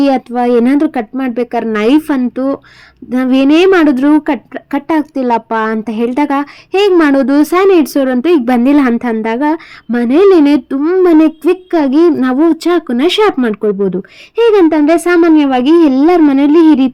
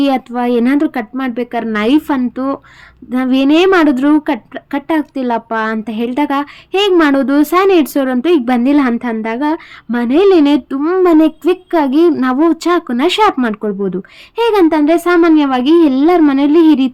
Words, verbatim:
ಅಥವಾ ಏನಾದರೂ ಕಟ್ ಮಾಡ್ಬೇಕಾದ್ರೆ ನೈಫ್ ಅಂತೂ ನಾವೇನೇ ಮಾಡಿದ್ರು ಕಟ್ ಕಟ್ ಆಗ್ತಿಲ್ಲಪ್ಪ ಅಂತ ಹೇಳಿದಾಗ ಹೇಗೆ ಮಾಡೋದು, ಸ್ಯಾನಿಟೈಸರ್ ಅಂತೂ ಈಗ ಬಂದಿಲ್ಲ ಅಂತ ಅಂದಾಗ ಮನೇಲೇ ತುಂಬಾ ಕ್ವಿಕ್ಕಾಗಿ ನಾವು ಚಾಕುನ ಶಾರ್ಪ್ ಮಾಡ್ಕೊಳ್ಬೋದು. ಹೇಗಂತಂದರೆ ಸಾಮಾನ್ಯವಾಗಿ ಎಲ್ಲರ ಮನೆಯಲ್ಲಿ ಈ ರೀತಿ